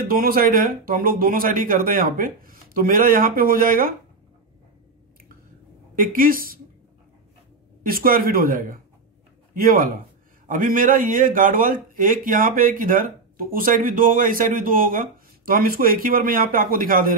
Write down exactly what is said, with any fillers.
दोनों साइड है तो हम लोग दोनों साइड ही करते हैं यहां पे। तो मेरा यहां पे हो जाएगा इक्कीस स्क्वायर फीट हो जाएगा ये वाला। अभी मेरा ये गार्ड वाल एक यहां पे एक इधर, तो उस साइड भी दो होगा, इस साइड भी दो होगा, तो हम इसको एक ही बार में यहां पे आपको दिखा दे रहे हैं।